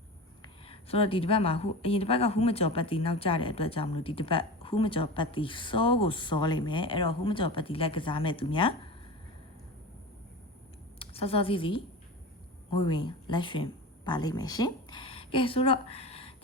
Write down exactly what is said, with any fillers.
ဆိုတော့ဒီတစ်ပတ်မှာဟူအရင်တစ်ပတ်ကဟူးမကျော်ပတ်တီနောက်ကျတဲ့အတွက်ကြောင့်မလို့ဒီတစ်ပတ်ဟူးမကျော်ပတ်တီစောကိုစောလိမ့်မယ်အဲ့တော့ဟူးမကျော်ပတ်တီလိုက်ကစားမဲ့သူများစောစောစီစီငွေဝင်လက်ရှင်ပါလိမ့်မယ်ရှင်ကဲဆိုတော့